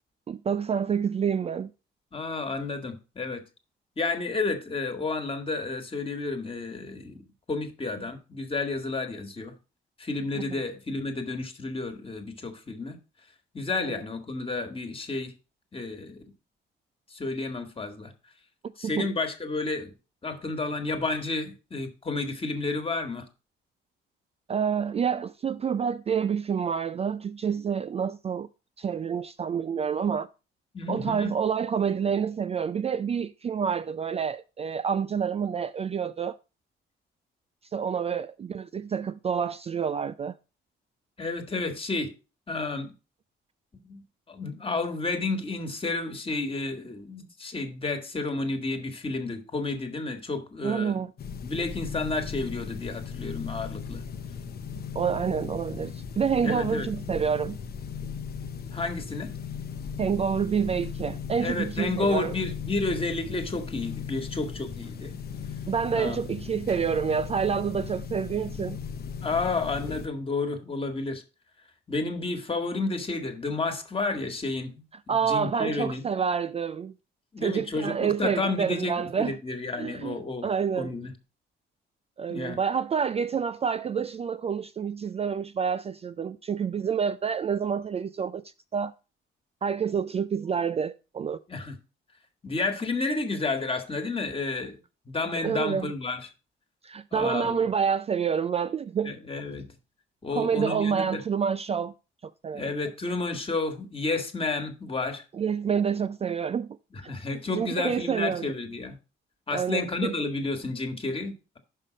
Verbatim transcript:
doksan sekizliyim ben. Aa, anladım. Evet. Yani evet, e, o anlamda e, söyleyebilirim. E, komik bir adam. Güzel yazılar yazıyor. Filmleri de filme de dönüştürülüyor, e, birçok filmi. Güzel yani, o konuda bir şey e, söyleyemem fazla. Senin başka böyle aklında olan yabancı e, komedi filmleri var mı? Ee, ya Superbad diye bir film vardı. Türkçesi nasıl çevrilmiş tam bilmiyorum ama Hı o hı. tarz olay komedilerini seviyorum. Bir de bir film vardı böyle e, amcaları mı ne ölüyordu. İşte ona böyle gözlük takıp dolaştırıyorlardı. Evet, evet, şey, um, Our Wedding in Cere- şey e, şey Death Ceremony diye bir filmdi. Komedi değil mi? Çok Hı e, hı. Black insanlar çeviriyordu diye hatırlıyorum ağırlıklı. O, aynen olabilir. Bir de Evet, Hangover'ı evet. çok seviyorum. Hangisini? Hangover bir ve iki. En çok Evet, ikiyi Hangover seviyorum. bir, bir özellikle çok iyiydi. Bir çok çok iyiydi. Ben de en Aa, çok ikiyi seviyorum ya. Tayland'ı da çok sevdiğim için. aa, anladım, doğru olabilir. Benim bir favorim de şeydir. The Mask var ya, şeyin, Aa, Jim ben çok Carrey'nin. severdim. Değil mi? Çocukken en Çocuklukta tam gidecek bir sevdiklerimden de. filmdir yani, o o Aynen. konuyla. Aynen. Ya. Ba- Hatta geçen hafta arkadaşımla konuştum. Hiç izlememiş. Bayağı şaşırdım. Çünkü bizim evde ne zaman televizyonda çıksa herkes oturup izlerdi onu. Diğer filmleri de güzeldir aslında, değil mi? Ee, Dumb and Öyle. Dumber var. Dumb and Aa, Dumber'ı bayağı seviyorum ben. e- evet. O, Komedi onun olmayan yanında Truman Show çok severim. evet, Truman Show, Yes Ma'am var. Yes Man'i de çok seviyorum. Çok Jim güzel Carrey'i filmler seviyorum. çevirdi ya. Aslen Aynen. Bir, Kanadalı, biliyorsun, Jim Carrey.